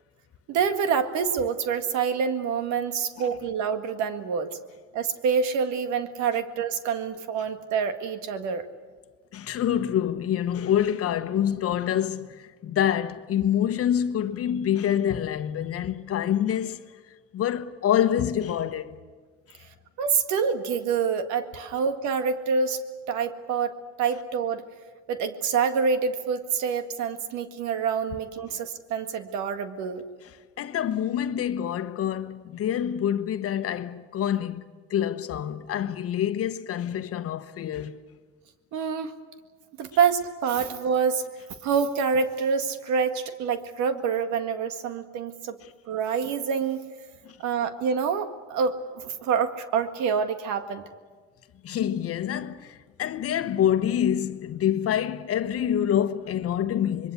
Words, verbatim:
There were episodes where silent moments spoke louder than words, especially when characters confront their each other. True, true. You know, old cartoons taught us that emotions could be bigger than language and kindness were always rewarded. I still giggle at how characters typo- tiptoed with exaggerated footsteps and sneaking around, making suspense adorable. And the moment they got caught, there would be that iconic club sound, a hilarious confession of fear. Hmm, the best part was how characters stretched like rubber whenever something surprising, uh, you know, uh, for, or chaotic happened. Yes, and, and their bodies defied every rule of anatomy,